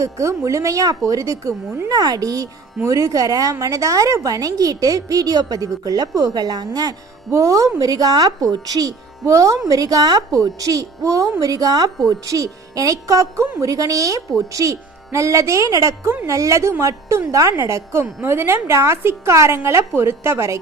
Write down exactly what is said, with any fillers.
முழுமையா போறதுக்கு முன்னாடி முருகரை மனதார வணங்கிட்டு வீடியோ பதிவுக்குள்ள போகலாங்க. ஓம் முருகா போற்றி, ஓம் முருகா போற்றி, ஓம் முருகா போற்றி, என்னை காக்கும் முருகனே போற்றி. நல்லதே நடக்கும், நல்லது மட்டும்தான் நடக்கும். மிதுனம் ராசிக்காரங்களை பொறுத்த வரைக்கும்